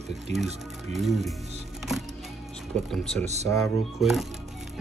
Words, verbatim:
Look at these beauties. Let's put them to the side real quick.